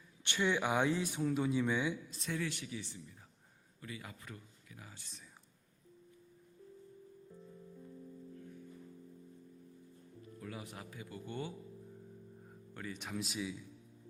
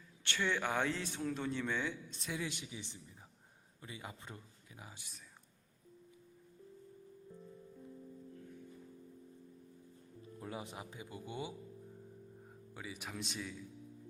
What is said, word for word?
최아이 성도님의 세례식이 있습니다. 우리 앞으로 이렇게 나와주세요. 올라와서 앞에 보고 우리 잠시